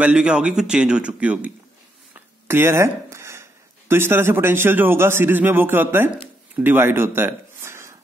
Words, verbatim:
Value क्या होगी, कुछ चेंज हो चुकी होगी। क्लियर है? तो इस तरह से पोटेंशियल जो होगा सीरीज में वो क्या होता है, डिवाइड होता है।